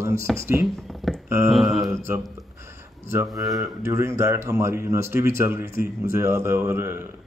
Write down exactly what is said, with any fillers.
twenty sixteen जब जब during that हमारी यूनिवर्सिटी भी चल रही थी, मुझे याद है, और